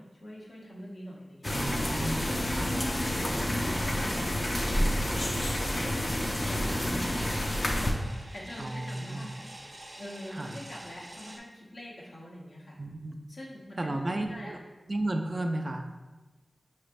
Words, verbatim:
ช่วยช่วยทำเรื่องนี้หน่อยดีแต่เจ้าเราไม่ทำว่าเออไม่กลับแล้วเขามานั่งคิดเลขกับเขาอะไรอย่างเงี้ยค่ะซึ่งแต่เราได้ได้เงินเพิ่มไหมคะ